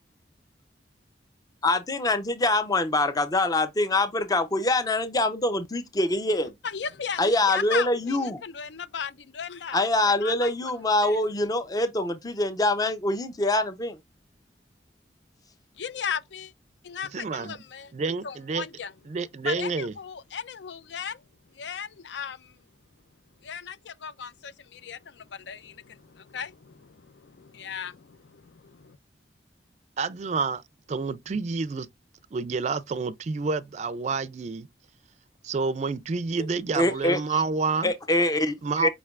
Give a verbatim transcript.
I think anti jam one bar kazal. I think Africa kuyana and jam to tweet ke ye. Aya alwela you. Aya alwela you ma you know etong tweet and jam and oyinche ana thing. Yini api ngaka ding ding ding ding. Anywho gan gan um gan I check on social media tong no banda okay? Yeah. Adma tong twiji ujela tong twiwat awaji so mon twiji de jamle mawa ma